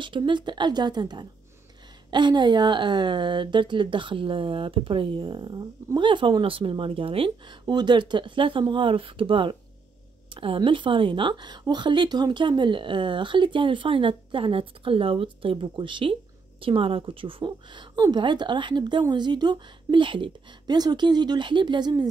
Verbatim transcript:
كملت الكاتان تاعنا. هنايا درت للداخل بيبري مغرفه ونص من المارغرين، ودرت ثلاثه مغارف كبار من الفارينه وخليتهم كامل، خليت يعني الفارينه تاعنا تتقلى وتطيب وكل شيء كيما راكم تشوفوا. ومن بعد راح نبداو نزيدو من الحليب. بيان سور كي نزيدو الحليب لازم